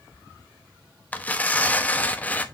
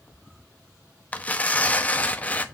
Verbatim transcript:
(no speech)